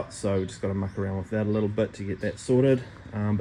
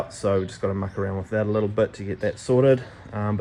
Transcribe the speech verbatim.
So we just got to muck around with that a little bit to get that sorted. Um,